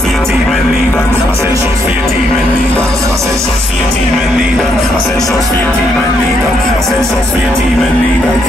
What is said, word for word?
vier Teammitglieder. Ascensions vier Teammitglieder. Ascensions vier Teammitglieder. Ascensions vier Teammitglieder. Ascensions vier Teammitglieder.